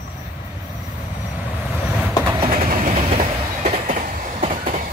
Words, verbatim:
(no speech)